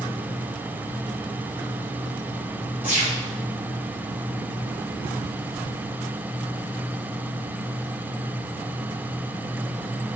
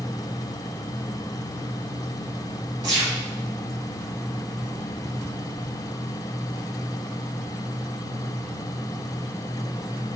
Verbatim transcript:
(no speech)